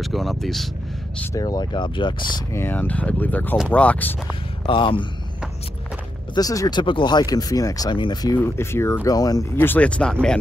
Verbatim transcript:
Going up these stair-like objects, and I believe they're called rocks. Um, but this is your typical hike in Phoenix. I mean, if you if you're going, usually it's not man